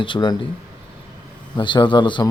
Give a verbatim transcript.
చూడండి, దశాబ్దాల